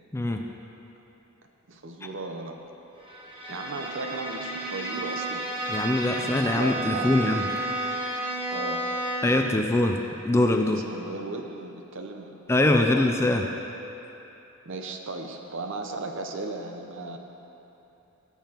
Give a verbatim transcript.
امم. الفزورة. يا عم انا قلت لك انا ماليش في الفوازير اصلا. يا عم لا سهل يا عم، التليفون يا عم. اه. ايوه التليفون. دورك دور. مش من غير ودن بيتكلم. ايوه من غير لسان. ماشي طيب، وانا اسالك اسئله يعني ما